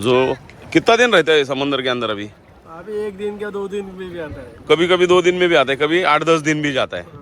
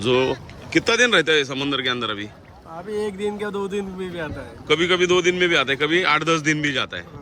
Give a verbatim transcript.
जो कितना दिन रहता है समंदर के अंदर? अभी अभी एक दिन क्या दो दिन में भी आता है, कभी कभी दो दिन में भी आता है, कभी आठ दस दिन भी जाता है।